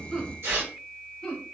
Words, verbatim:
(no speech)